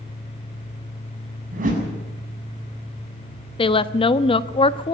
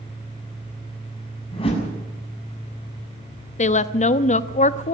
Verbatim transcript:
They left no nook or corner